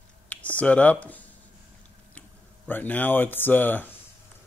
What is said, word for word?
set up. Right now it's uh,